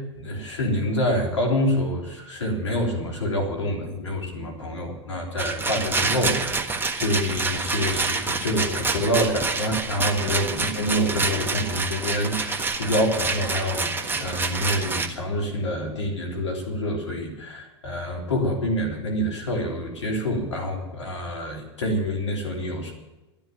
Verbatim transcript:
是您在高中时候是没有什么社交活动的，没有什么朋友。那在大学之后，就就就得到改观，然后觉得没有什么直接去交朋友，还有呃因为强制性的第一年住在宿舍，所以呃不可避免的跟你的舍友有接触，然后呃正因为那时候你有